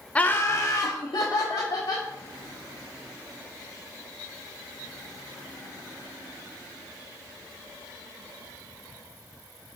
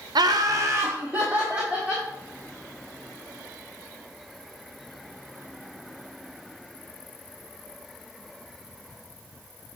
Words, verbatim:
(no speech)